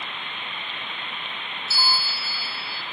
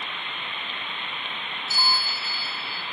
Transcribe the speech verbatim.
(no speech)